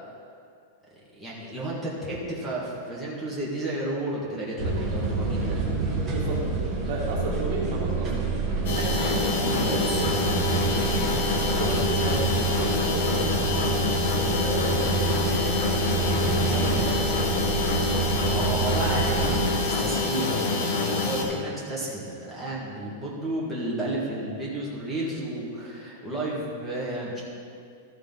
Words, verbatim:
يعني لو انت تعبت ف- فزي ما تقول زي دي زي ريورد كده جات لك والله دوبامين ده. بالظبط. طيب اصلا شغلي محمد اصلا اه بقى مستسهلين، هو الفكرة مستسهل، انا قاعد بالبودو بال- بقلب في الفيديوز والريلز و... ولايف، آه،